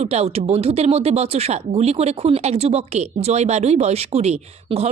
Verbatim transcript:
Shoot out, বন্ধুদের মধ্যে বচসা, গুলি করে খুন এক যুবককে। জয় বারুই, বয়স কুড়ি।